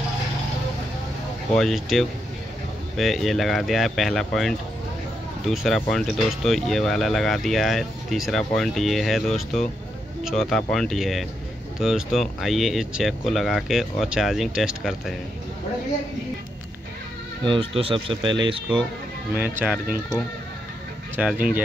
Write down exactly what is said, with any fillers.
Positive pay ये लगा दिया है पहला पॉइंट। दूसरा पॉइंट दोस्तों ये वाला लगा दिया है। तीसरा पॉइंट ये है दोस्तों। चौथा पॉइंट ये है। तो दोस्तों आइए इस चेक को लगा के और चार्जिंग टेस्ट करते हैं। दोस्तों सबसे पहले इसको मैं चार्जिंग को चार्जिंग